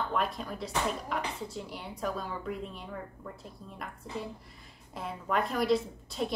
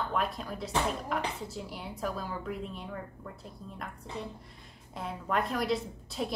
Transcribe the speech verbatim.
Why can't we just take oxygen in? So when we're breathing in, we're, we're taking in oxygen. And why can't we just take